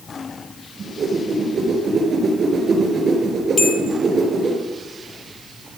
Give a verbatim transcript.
(no speech)